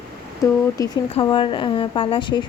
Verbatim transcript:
তো টিফিন খাওয়ার পালা শেষ